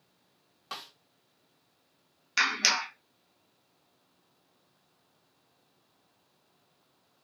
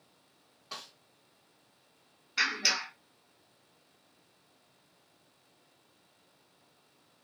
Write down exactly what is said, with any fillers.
(no speech)